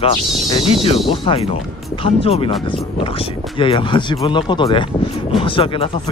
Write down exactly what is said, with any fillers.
がにじゅうごさいの誕生日なんです、私。いやいや、まあ、自分のことで申し訳なさすぎ